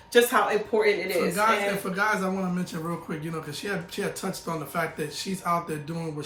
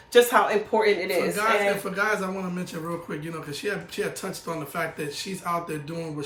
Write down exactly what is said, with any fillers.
just how important it is. For guys, and, and for guys, I want to mention real quick, you know, because she had she had touched on the fact that she's out there doing what